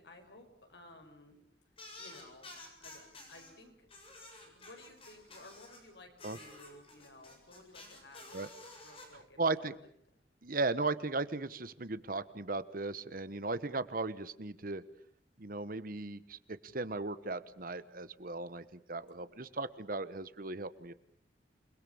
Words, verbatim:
I hope, um, you know, I, I think, what do you think, or what would you like to Uh, do, you know, what would you like to add right. real quick in Well, I think, closing? yeah, no, I think, I think it's just been good talking about this. And, you know, I think I probably just need to, you know, maybe ex- extend my workout tonight as well. And I think that will help. Just talking about it has really helped me